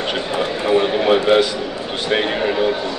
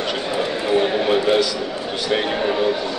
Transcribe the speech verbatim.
I will do my best to stay here, you know, to